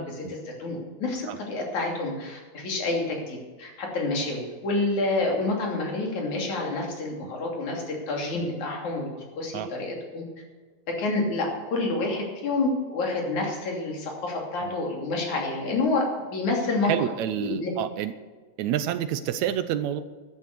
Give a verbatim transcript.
بزيت الزيتون، نفس آه. الطريقة بتاعتهم، ما فيش أي تجديد، حتى المشاوي وال والمطعم المغربي كان ماشي على نفس البهارات ونفس الطاجين بتاعهم والكسكسي آه. بطريقتهم، فكان لأ، كل واحد فيهم واخد نفس الثقافة إمم. بتاعته وماشي عليها، لإن هو بيمثّل حلو موقف ال آه، ال الناس عندِك استساغت الموضوع